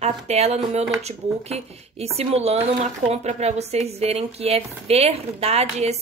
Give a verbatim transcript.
a tela no meu notebook e simulando uma compra para vocês verem que é verdade esse